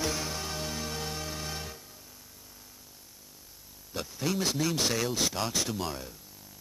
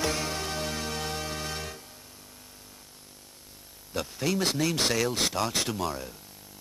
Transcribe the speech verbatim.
The famous name sale starts tomorrow.